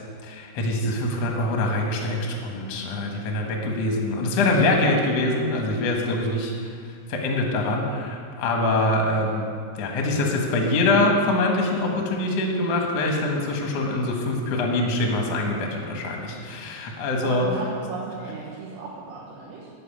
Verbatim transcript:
hätte ich diese fünfhundert Euro da reingesteckt und äh, die wären dann weg gewesen. Und es wäre dann Lehrgeld gewesen, also ich wäre jetzt, glaube ich, nicht verendet daran. Aber ähm, ja, hätte ich das jetzt bei jeder vermeintlichen Opportunität gemacht, wäre ich dann inzwischen schon in so fünf Pyramidenschemas eingebettet wahrscheinlich. Also